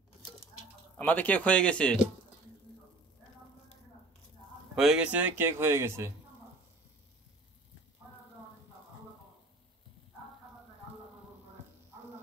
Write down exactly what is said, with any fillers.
আমাদের কেক হয়ে গেছে হয়ে গেছে কেক হয়ে গেছে